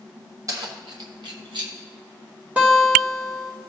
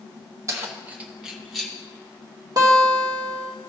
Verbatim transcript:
(no speech)